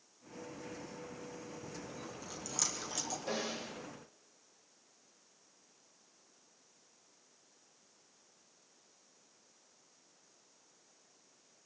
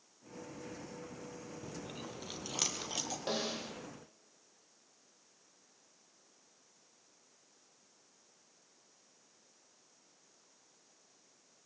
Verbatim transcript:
(no speech)